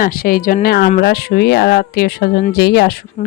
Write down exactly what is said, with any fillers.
সেই জন্য আমরা শুই, আর আত্মীয় স্বজন যেই আসুক